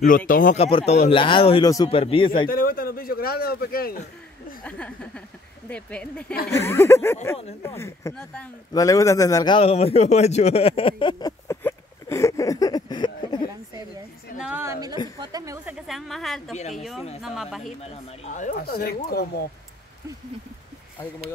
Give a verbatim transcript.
Lo toca por todos lados y lo supervisa. ¿A usted le gustan los bichos grandes o pequeños? Depende. No tan... No le gustan desnalgados como digo Guacho. No, a mí los cipotes me gustan que sean más altos que yo, no más bajitos. Así como... Así como yo.